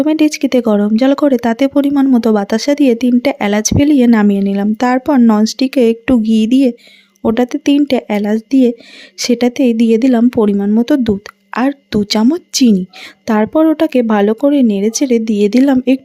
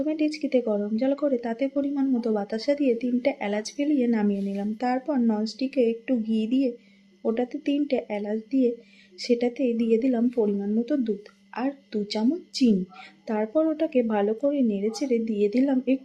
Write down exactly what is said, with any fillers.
প্রথমে ডেচকিতে গরম জল করে তাতে পরিমাণ মতো বাতাসা দিয়ে তিনটে এলাচ ফেলিয়ে নামিয়ে নিলাম। তারপর ননস্টিকে একটু ঘি দিয়ে ওটাতে তিনটে এলাচ দিয়ে সেটাতে দিয়ে দিলাম পরিমাণ মতো দুধ আর দু চামচ চিনি। তারপর ওটাকে ভালো করে নেড়ে চেড়ে দিয়ে দিলাম একটু